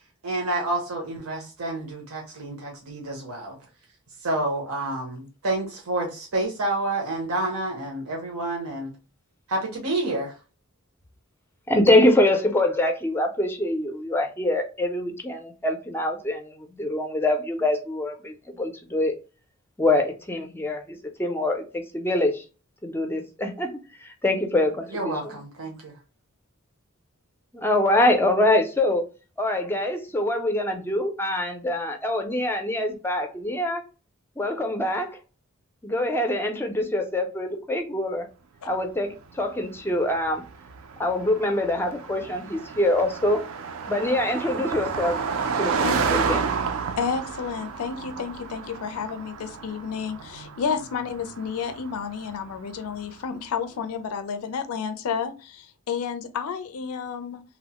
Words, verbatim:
And I also invest and do tax lien, tax deed as well. So um, thanks for the Space Hour and Donna and everyone, and happy to be here. And thank you for your support, Jackie. We appreciate you. You are here every weekend helping out, and with the room, without you guys, we were able to do it. We're a team here. It's a team, or it takes a village to do this. Thank you for your contribution. You're welcome. Thank you. All right, all right. So, all right, guys. So what we're gonna do? And uh, oh, Nia, Nia is back. Nia, welcome back. Go ahead and introduce yourself really quick. Or I will take talking to um, our group member that has a question. He's here also. But Nia, introduce yourself to the community. Excellent. Thank you, thank you, thank you for having me this evening. Yes, my name is Nia Imani, and I'm originally from California, but I live in Atlanta. And I am